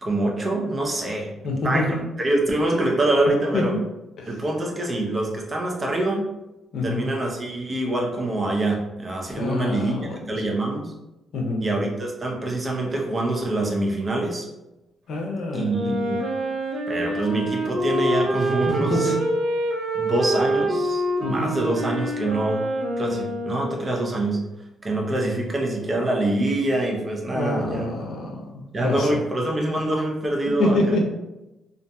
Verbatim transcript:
¿Como ocho? No sé. Ay, no, estuvimos conectados ahorita, pero el punto es que sí, los que están hasta arriba Ujú. terminan así igual como allá, haciendo una liguilla, que Ah, acá le llamamos, y ujú. ahorita están precisamente jugándose las semifinales. Ah. Y, pero pues mi equipo tiene ya como unos dos años, más de Ujú. dos años que no clasi no, no te creas, dos años, que no clasifica ni siquiera a la liguilla y pues nada, ya Ah, ya ando pues muy por eso mismo ando muy perdido acá.